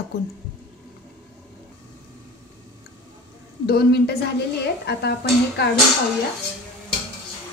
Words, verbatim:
टाकून दोन मिनिटं झालेली आहेत. आता आपण हे काढून पाहूया.